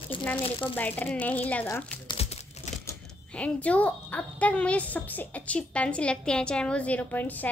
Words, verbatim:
इतना मेरे को बेटर नहीं लगा। एंड जो अब तक मुझे सबसे अच्छी पेंसिल लगती है, चाहे वो ज़ीरो पॉइंट सेवन